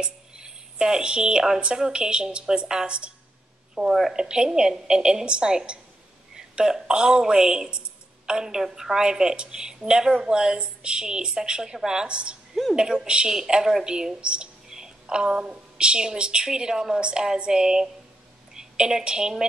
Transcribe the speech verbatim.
that he, on several occasions, was asked for opinion and insight, but always under private. Never was she sexually harassed. Hmm. Never was she ever abused. Um, she was treated almost as a entertainment